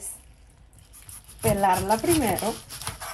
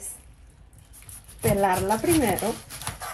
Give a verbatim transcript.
pelarla primero.